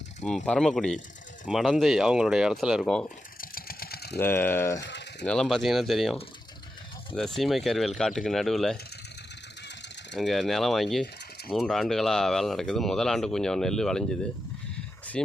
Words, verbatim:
பரமக்குடி மடந்தை அவங்களுடைய இடத்துல இருக்கோம். இந்த நிலம் பார்த்திங்கன்னா தெரியும். இந்த சீமை கருவேல் காட்டுக்கு நடுவில் அங்கே நிலம் வாங்கி மூன்று ஆண்டுகளாக வேலை நடக்குது. முதல் ஆண்டு கொஞ்சம் நெல் விளைஞ்சிது.